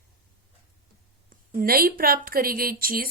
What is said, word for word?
नई प्राप्त करी गई चीज